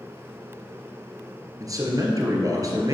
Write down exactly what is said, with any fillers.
It's a sedimentary rocks.